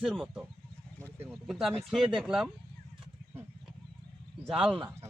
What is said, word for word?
মতো, কিন্তু আমি খেয়ে দেখলাম ঝাল না।